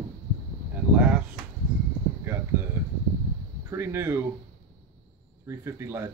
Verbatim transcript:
And last, we've got the pretty new three fifty Latch